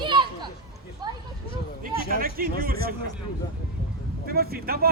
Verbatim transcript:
Никита, накинь Юрченко. Тимофій, давай.